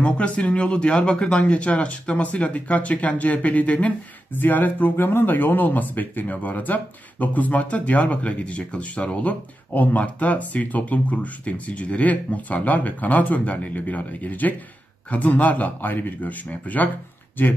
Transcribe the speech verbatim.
Demokrasinin yolu Diyarbakır'dan geçer açıklamasıyla dikkat çeken C H P liderinin ziyaret programının da yoğun olması bekleniyor bu arada. dokuz Mart'ta Diyarbakır'a gidecek Kılıçdaroğlu. on Mart'ta sivil toplum kuruluşu temsilcileri, muhtarlar ve kanaat önderleriyle bir araya gelecek. Kadınlarla ayrı bir görüşme yapacak. C H P